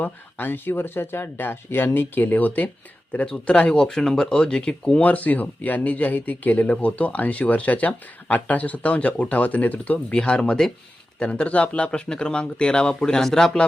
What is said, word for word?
ऐंशी वर्षाच्या डॅश यांनी केले होते. तर याचं उत्तर आहे ऑप्शन नंबर अ, जे की कुंवर सिंह यांनी जे आहे ते केलेलं होतं ऐंशी वर्षाच्या अठराशे सत्तावन्नच्या उठावाचं नेतृत्व बिहारमध्ये. त्यानंतरचा आपला प्रश्न क्रमांक तेरावा पुढे. त्यानंतर आपला